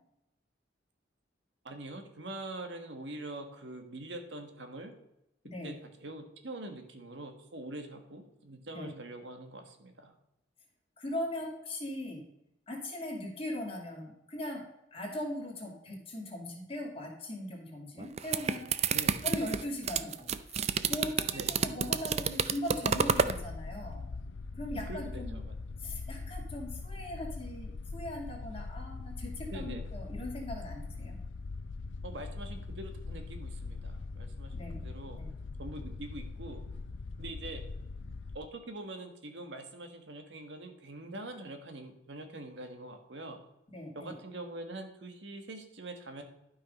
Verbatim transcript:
아니요. 주말에는 오히려 그 밀렸던 잠을 그때 다 네. 재우 채우는 느낌으로 더 오래 자고 늦잠을 네. 자려고 하는 것 같습니다. 그러면 혹시 아침에 늦게 일어나면 그냥 아점으로 점 대충 점심 때우고 아침 겸 점심 때우면 한 네. 열두 시간이죠. 뭐 네. 점심을 먹고 나면 금방 저녁이 되잖아요. 그럼 그렇게 약간 되죠. 좀 맞 약간 좀 후회하지 후회한다거나 '아 죄책감 네네. 느껴.' 이런 생각은 안 드세요? 어 말씀하신 그대로 다 느끼고 있습니다. 말씀하신 네. 그대로 네. 전부 느끼고 있고 근데 이제 어떻게 보면은 지금 말씀하신 저녁형 인간은 굉장한 저녁한 인 저녁형 인간인 것 같고요. 네 저 네. 같은 경우에는 한 두 시 세 시쯤에 자면